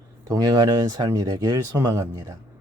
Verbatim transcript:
동행하는 삶이 되길 소망합니다.